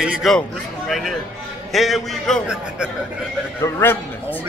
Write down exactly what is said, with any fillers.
Here you go. This one right here. Here we go. The remnants.